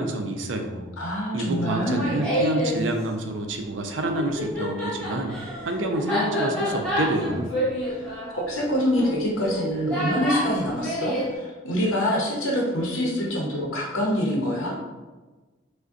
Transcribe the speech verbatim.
현상이 있어요. 아 일부 정말? 과학자들은 태양 질량 감소로 지구가 살아남을 수 있다고 보지만 환경은 생명체가 살 수 없게 돼요. 억새 코딩이 되기까지는 얼마나 시간이 남았어? 우리가 실제로 볼 수 있을 정도로 가까운 일인 거야?